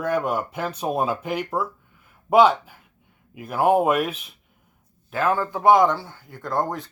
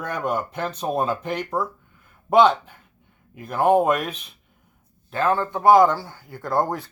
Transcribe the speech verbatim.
grab a pencil and a paper, but you can always, down at the bottom, you could always